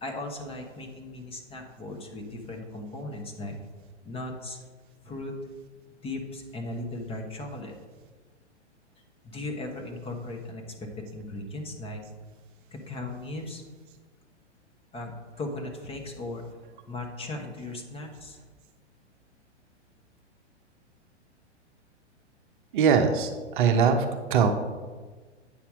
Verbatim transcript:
I also like making mini snack bowls with different components like nuts, fruit, dips, and a little dark chocolate. Do you ever incorporate unexpected ingredients like cacao nibs, uh, coconut flakes, or matcha into your snacks? Yes, I love cacao.